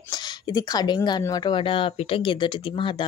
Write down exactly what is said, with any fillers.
ඉතින් කඩෙන් ගන්නවට වඩා අපිට ගෙදරදිම හදා